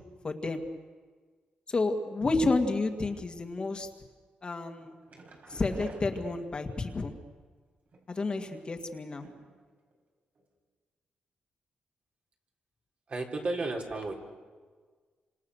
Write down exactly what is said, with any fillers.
for them. So, which one do you think is the most um, selected one by people? I don't know if you get me now. I totally understand what